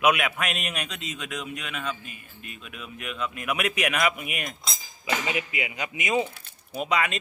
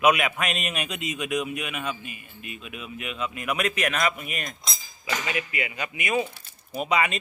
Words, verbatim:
เราแลบให้นี่ยังไงก็ดีกว่าเดิมเยอะนะครับนี่ดีกว่าเดิมเยอะครับนี่เราไม่ได้เปลี่ยนนะครับอย่างนี้เราจะไม่ได้เปลี่ยนครับนิ้วหัวบานนิด